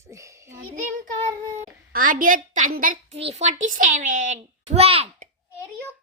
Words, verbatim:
Audio Thunder three forty-seven. Twat.